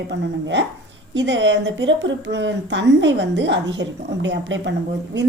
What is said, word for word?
பண்ணணுங்க. இது அந்த பிறப்புறுப்பு தன்மை வந்து அதிகரிக்கும் இப்படி அப்ளை பண்ணும்போது.